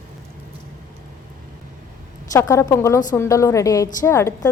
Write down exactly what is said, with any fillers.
சக்கரை பொங்கலும் சுண்டலும் ரெடி ஆயிடுச்சு. அடுத்து